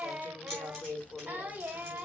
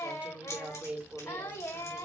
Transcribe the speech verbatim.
something they are grateful. Yes.